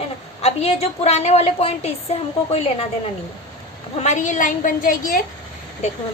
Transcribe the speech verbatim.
है ना। अब ये जो पुराने वाले पॉइंट, इससे हमको कोई लेना देना नहीं है। अब हमारी ये लाइन बन जाएगी एक, देखो